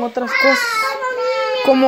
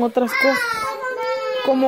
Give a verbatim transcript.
otras cosas como